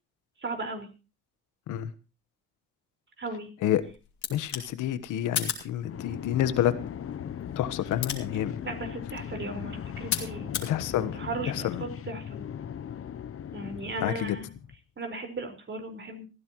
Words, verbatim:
صعبة أوي. إمم. أوي. هي ماشي بس دي دي يعني دي م دي دي نسبة لا تُحصى فاهمة؟ يعني هي م لأ بس بتحصل يا عمر، فكرة بتحصل، التحرُّش بتحصل. بالأطفال بتحصل. يعني معاكِ أنا جدًا. أنا باحب الأطفال وباحب